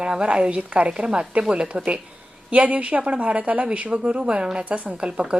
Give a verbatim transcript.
आयोजित कार्यक्रमात ते बोलत होते। या दिवशी आपण भारताला विश्वगुरू बनवण्याचा संकल्प करू